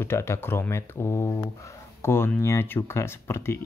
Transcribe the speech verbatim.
Sudah ada Grommet. Oh, konnya juga seperti